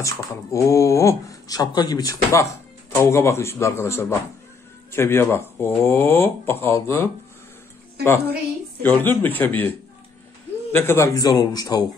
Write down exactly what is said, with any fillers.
Aç bakalım. Oo, şapka gibi çıktı bak. Tavuğa bakın şimdi arkadaşlar bak. Kebiye bak. Oo, bak aldım. Bak gördün mü kebiyi? Ne kadar güzel olmuş tavuk.